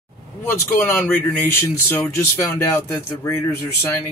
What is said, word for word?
What's going on, Raider Nation? So just found out that the Raiders are signing